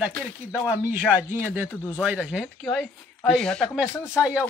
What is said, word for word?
Daquele que dá uma mijadinha dentro dos olhos da gente, que olha, aí, já tá começando a sair